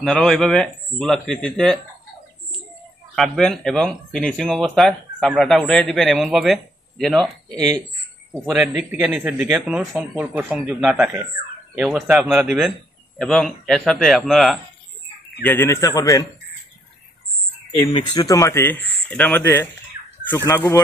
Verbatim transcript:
আপনারাও এইভাবে গোলাকৃতিতে কাটবেন এবং ফিনিশিং অবস্থায় চামড়াটা উঠিয়ে দিবেন এমনভাবে যেন এই উপরের দিক থেকে নিচের দিকে কোনো সম্পর্ক সংযোগ না থাকে, এই অবস্থায় আপনারা দিবেন। এবং এর সাথে আপনারা যে জিনিসটা করবেন, এই মিশ্রিত মাটি এটার মধ্যে শুকনা গোবর